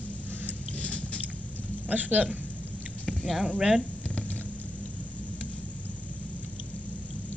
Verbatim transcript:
That's good. Now red.